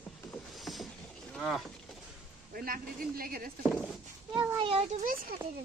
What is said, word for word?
ওই নাকড়ি দিন লেগে রেস্ট করো। এ ভাই ওটা বেশ খাতে